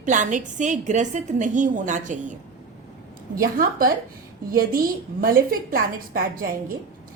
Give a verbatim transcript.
Planet से ग्रसित नहीं होना चाहिए। यहाँ पर यदि मलेफिक प्लैनेट्स बैठ जाएंगे